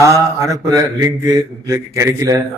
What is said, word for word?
நான் அனுப்புற லிங்க் உங்களுக்கு கிடைக்கல